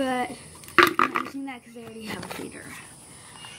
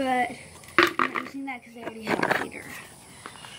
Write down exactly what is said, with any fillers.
But I'm not using that because I already have a heater.